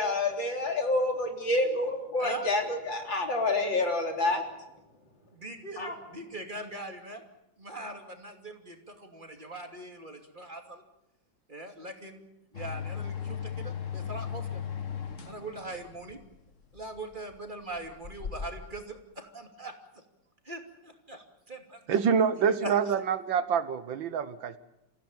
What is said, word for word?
Diego, poi certo, allora ero la data. Di che di che gargari ne? Ma per nazem di to come ne jawadi wala ci do asal. Eh, lakin ya ne la shufta kida bisra khofna. Ana قلت هيرموني لا قلت بدل ما يرموني وظهري اتكسر. ايش انه ده شنو هذا الناس قاعد تاكو بليله بكاش